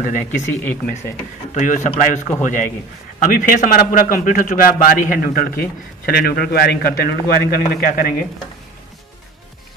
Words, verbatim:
दे दें किसी एक में से, तो ये सप्लाई उसको हो जाएगी। अभी फेस हमारा पूरा कंप्लीट हो चुका है, बारी है न्यूट्रल की। चलिए न्यूट्रल की वायरिंग करते हैं। न्यूट्रल की वायरिंग करने के लिए क्या करेंगे,